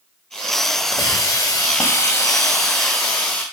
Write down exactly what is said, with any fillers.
(no speech)